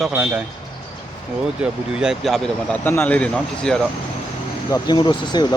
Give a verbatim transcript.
ခလိုင်းတိုင်းဟိုဘူဒီရိုက်ပြပေးတော့မှာဒါတန်းတန်းလေးတွေနော်ဖြစ်စီရတော့ပြင်းကိုတို့စစ်စစ်ကို